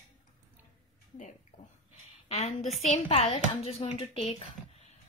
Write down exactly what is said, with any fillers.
There we go. And the same palette, I'm just going to take